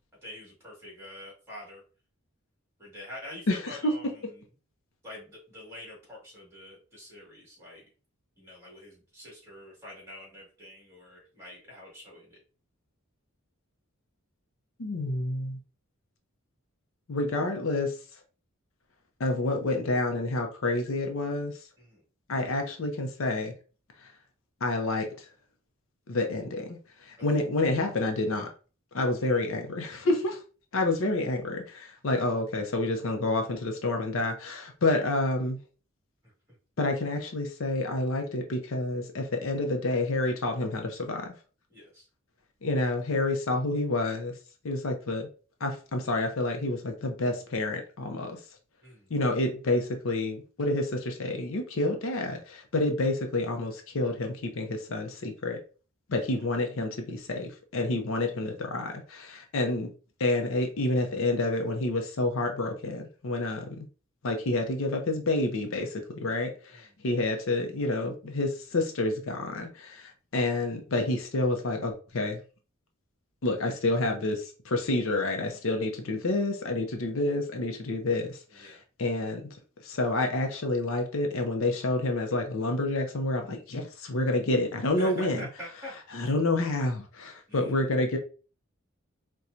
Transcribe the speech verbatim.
I think he was a perfect uh, father for that. How, how you feel about um, like the, the later parts of the, the series, like you know, like with his sister finding out and everything, or like how it showed it? Hmm. Regardless of what went down and how crazy it was, Mm. I actually can say I liked the ending. When Okay. it when it happened, I did not. I was very angry. I was very angry. Like, oh, okay, so we're just gonna go off into the storm and die. But um, but I can actually say I liked it because at the end of the day, Harry taught him how to survive. Yes. You know, Harry saw who he was. He was like the I, am sorry, I feel like he was like the best parent almost. Mm. You know, it basically, what did his sister say? You killed dad. But it basically almost killed him keeping his son's secret. But he Yeah. wanted him to be safe and he wanted him to thrive. And and it, even at the end of it, when he was so heartbroken, when um like he had to give up his baby basically, right? Mm. He had to, you know, his sister's gone. And but he still was like, okay, look, I still have this procedure, right? I still need to do this. I need to do this. I need to do this. Yeah. And so I actually liked it. And when they showed him as like a lumberjack somewhere, I'm like, yes, we're going to get it. I don't know when. I don't know how, but we're going to get